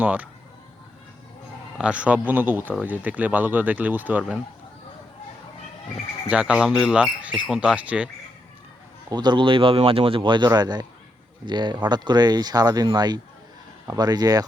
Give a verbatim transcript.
নর আর সব বুনো কবুতর, ওই যে দেখলে ভালো করে দেখলে বুঝতে পারবেন। যাক আলহামদুলিল্লাহ শেষ পর্যন্ত আসছে। কবুতরগুলো এইভাবে মাঝে মাঝে ভয় ধরায় দেয় যে হঠাৎ করে এই সারাদিন নাই, আবার এই যে